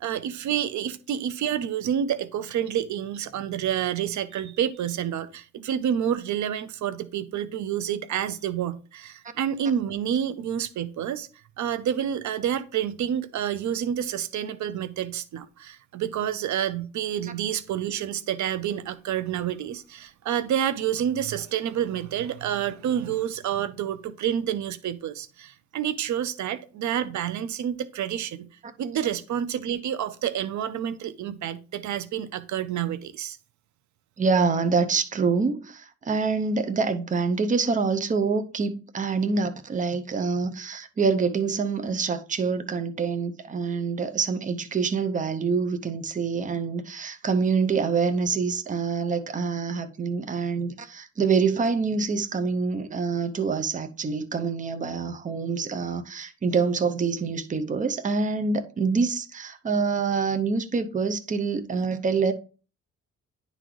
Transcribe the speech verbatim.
Uh, if we if the if we are using the eco-friendly inks on the re- recycled papers and all, it will be more relevant for the people to use it as they want. And in many newspapers, uh, they will uh, they are printing uh, using the sustainable methods now, because uh, be, these pollutions that have been occurred nowadays, uh, they are using the sustainable method uh, to use or to, to print the newspapers. And it shows that they are balancing the tradition with the responsibility of the environmental impact that has been occurred nowadays. Yeah, that's true. And the advantages are also keep adding up. Like uh, we are getting some uh, structured content and some educational value, we can say, and community awareness is uh, like uh, happening, and the verified news is coming uh, to us actually, coming nearby our homes uh, in terms of these newspapers. And these uh, newspapers still uh, tell us